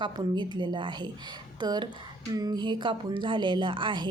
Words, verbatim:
कापून घेतलेलं आहे. तर हे कापून झालेलं आहे.